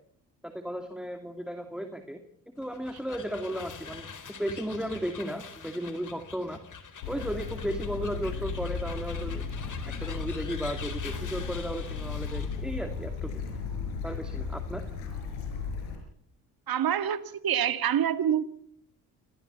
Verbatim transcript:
তাতে কথা শুনে মুভি দেখা হয়ে থাকে। কিন্তু আমি আসলে যেটা বললাম আর কি, মানে খুব বেশি মুভি আমি দেখি না, বেশি মুভি ভক্তও না। ওই যদি খুব বেশি বন্ধুরা জোর টোর করে তাহলে হয়তো একসাথে মুভি দেখি, বা যদি বেশি জোর করে তাহলে সিনেমা হলে যাই, এই আর কি, এতটুকু, তার বেশি না। আপনার? আমার হচ্ছে কি, এক- আমি আগে